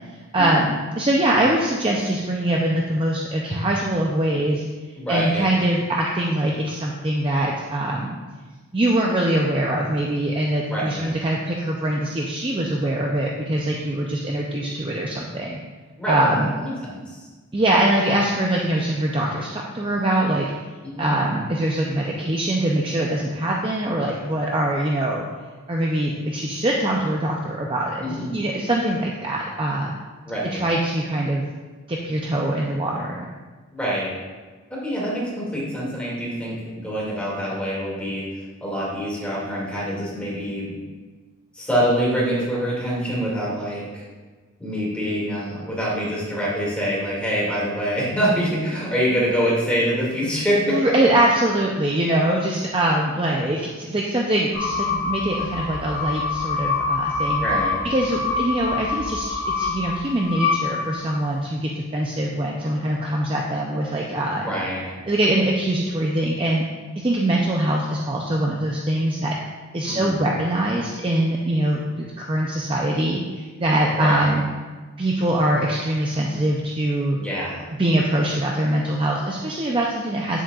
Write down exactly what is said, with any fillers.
Um, so yeah, I would suggest just bringing it up in like the most uh, casual of ways and Right. kind of acting like it's something that um, you weren't really aware of, maybe, and that you just Right. wanted to kind of pick her brain to see if she was aware of it because like you were just introduced to it or something. Right. Um, Makes sense. yeah, and like ask her like you know some of her doctors talk to her about like Mhm. um, if there's like medication to make sure that doesn't happen, or like what are you know, or maybe like she should talk to her doctor about it, Mhm. you know, something like that. Um, to Right. try to kind of dip your toe in the water. Right. Okay, yeah, that makes complete sense, and I do think going about that way will be a lot easier on her and kinda just maybe subtly bring it to her attention without, like, me being, uh without me just directly saying, like, "Hey, by the way, are you are you gonna go insane in the future?" R eh, absolutely, you know, just, um, like like something just, like, make it kind of like a light sort of, uh, thing. Right. Because, you know, I think it's just it's, you know, human nature for someone to get defensive when someone kind of comes at them with, like, uh, Right. like an accusatory thing, and I think mental health is also one of those things that is so Mhm. weaponized in, you know, the current society that, Right. um, people are extremely sensitive to Yeah. being approached about their mental health, especially about something that has